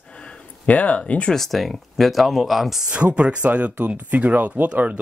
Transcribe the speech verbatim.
Yeah, interesting. That I'm, I'm super excited to figure out what are